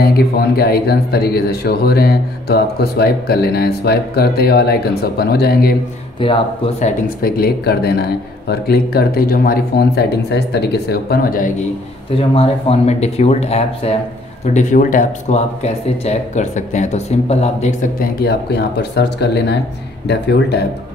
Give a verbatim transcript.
हैं कि फ़ोन के आइकन्स तरीके से शो हो रहे हैं, तो आपको स्वाइप कर लेना है। स्वाइप करते ही ऑल आइकन्स ओपन हो जाएंगे। फिर आपको सेटिंग्स पे क्लिक कर देना है और क्लिक करते ही जो हमारी फ़ोन सेटिंग्स है इस तरीके से ओपन हो जाएगी। तो जो हमारे फ़ोन में डिफ़ॉल्ट ऐप्स है, तो डिफ़ॉल्ट ऐप्स को आप कैसे चेक कर सकते हैं, तो सिंपल आप देख सकते हैं कि आपको यहाँ पर सर्च कर लेना है डिफ़ॉल्ट ऐप।